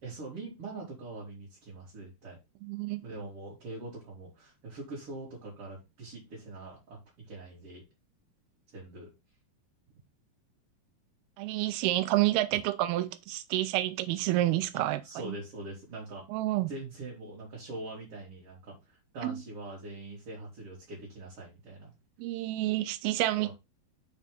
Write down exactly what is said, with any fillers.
え、そう、み、マナーとかは身につきます、絶対。ね。でももう、敬語とかも、服装とかからビシッてせなあいけないんで、全部。あれですよね。髪型とかも指定されたりするんですか、あ、やっぱり。そうです、そうです。なんか、うん。全然もう、なんか昭和みたいになんか、男子は全員整髪料つけてきなさいみたいな。いい七三み、とか。